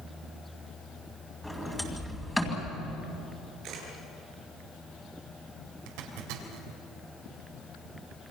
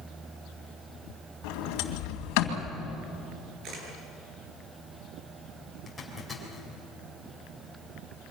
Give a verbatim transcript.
(no speech)